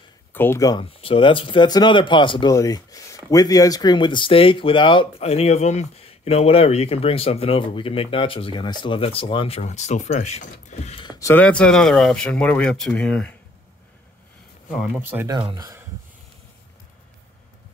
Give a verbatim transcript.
cold gone. So that's that's another possibility. With the ice cream, with the steak, without any of them, you know, whatever. You can bring something over. We can make nachos again. I still have that cilantro. It's still fresh. So that's another option. What are we up to here? Oh, I'm upside down.